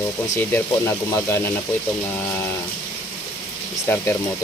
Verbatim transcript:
So consider po na gumagana na po itong uh, starter motor.